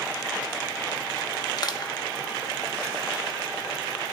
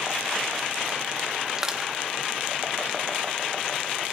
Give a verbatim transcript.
(no speech)